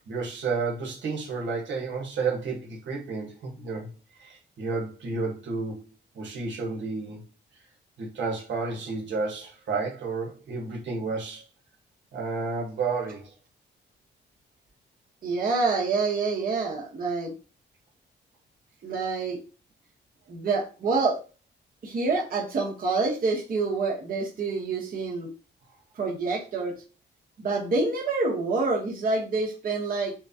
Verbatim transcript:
because uh, those things were like uh, you know scientific equipment. You know, you had you had to position the the transparency just right, or everything was uh, blurry. Yeah, yeah, yeah, yeah. Like, like the well, here at some college they still were they're still using projectors, but they never work. It's like they spend like